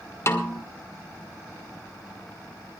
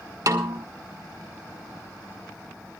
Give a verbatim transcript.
(no speech)